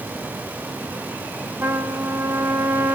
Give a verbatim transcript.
(no speech)